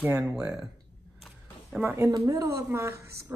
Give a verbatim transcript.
skin with. Am I in the middle of my screen?